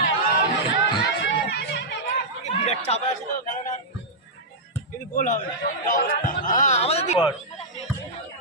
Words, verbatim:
চাপে আছে তো খেলাটা, কিন্তু গোল হবে। আমাদের